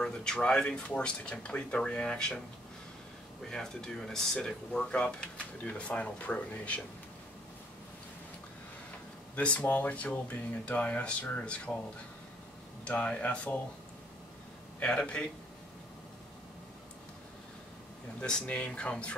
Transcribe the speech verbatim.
The driving force to complete the reaction, we have to do an acidic workup to do the final protonation. This molecule, being a diester, is called diethyl adipate. And this name comes from